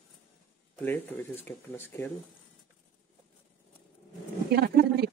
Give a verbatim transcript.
plate which is kept on a scale.